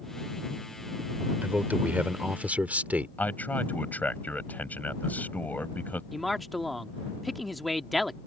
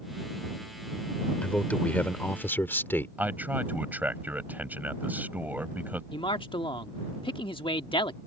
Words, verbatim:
I vote that we have an officer of state. I tried to attract your attention at the store because... He marched along, picking his way delicately.